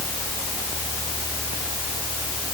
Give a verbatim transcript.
(no speech)